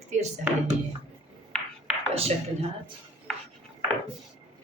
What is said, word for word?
تكتير سهل هي بالشكل هذا.